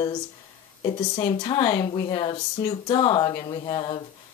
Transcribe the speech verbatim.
At the same time, we have Snoop Dogg and we have